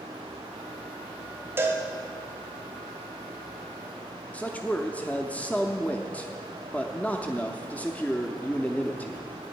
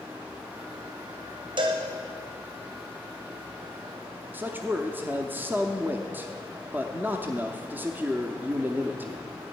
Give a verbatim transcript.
Such words had some weight, but not enough to secure unanimity.